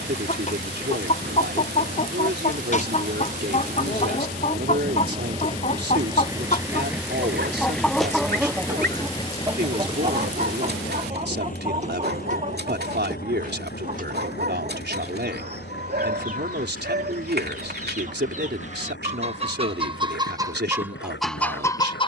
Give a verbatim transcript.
hitherto been the joy of my life, Norris University Earth gave enthusiastic literary and scientific pursuits which had always He was born at Boulogne in seventeen eleven, but five years after the birth of Madame du Châtelet, and from her most tender years she exhibited an exceptional facility for the acquisition of knowledge.